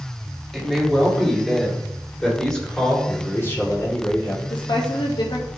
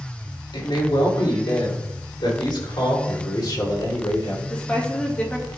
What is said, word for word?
It may well be that that these coffee roasts shall at any rate have. The spices is different